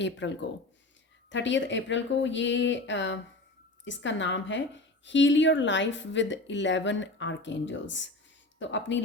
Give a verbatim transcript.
अप्रैल को। Thirtieth April को ये आ, इसका नाम है heal your life with eleven archangels. तो अपनी